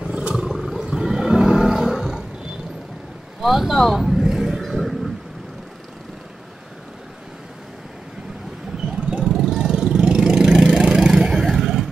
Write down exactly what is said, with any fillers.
Oto.